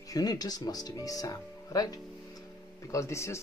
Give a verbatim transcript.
unit must be S A M, right? Because this is